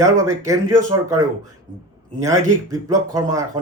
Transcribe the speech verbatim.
ইয়াৰ বাবে কেন্দ্ৰীয় চৰকাৰেও ন্যায়াধীশ বিপ্লৱ শৰ্মা এখন